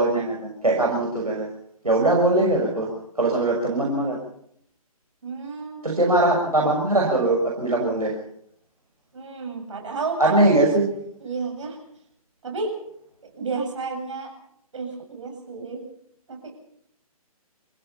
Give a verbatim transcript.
kayak kamu tuh kata. Ya udah boleh kata. Kalau sampai berteman mah kata. Hmm. Terus dia marah, tambah marah kalau aku bilang boleh. Hmm, padahal aneh nggak sih? Iya ya. Tapi biasanya eh iya sih. Tapi